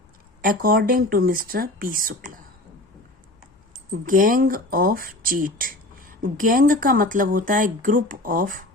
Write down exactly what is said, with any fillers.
According to Mister P. Shukla, gang of cheat. Gang का मतलब होता है ग्रुप ऑफ